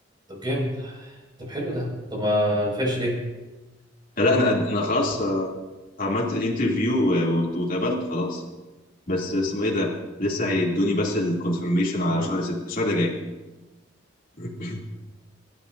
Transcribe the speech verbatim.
طب جامد. طب حلو ده، طب ما نفعش ليه؟ لا انا انا خلاص آه، عملت انترفيو واتقبلت خلاص. بس اسمه ايه ده، لسه هيدوني بس الكونفirmation على شهر ستة الشهر اللي جاي.